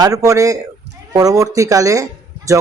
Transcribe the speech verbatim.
তারপরে পরবর্তীকালে